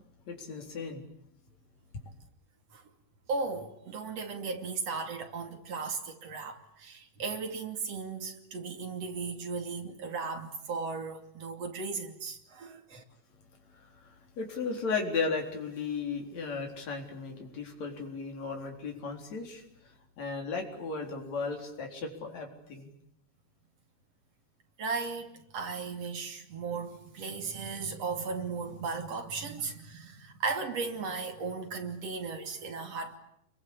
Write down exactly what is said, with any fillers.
It's insane. Oh, don't even get me started on the plastic wrap. Everything seems to be individually wrapped for no good reasons. It feels like they're actively uh, trying to make it difficult to be environmentally conscious and like over the bulk section for everything. Right, I wish more places offered more bulk options. I would bring my own containers in a hut.